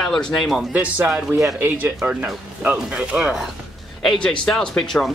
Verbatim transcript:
Tyler's name on this side. We have A J, or no, oh, uh, A J Styles picture on